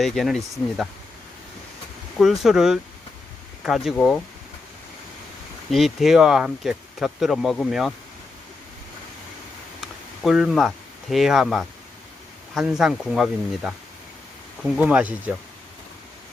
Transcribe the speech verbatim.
에게는 있습니다. 꿀술을 가지고 이 대화와 함께 곁들여 먹으면 꿀맛, 대화맛, 환상궁합입니다. 궁금하시죠?